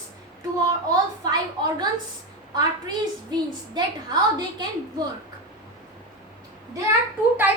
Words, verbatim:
to our all five organs, arteries, veins, that how they can work. There are two types